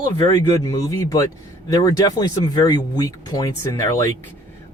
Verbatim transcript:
A very good movie, but there were definitely some very weak points in there. Like,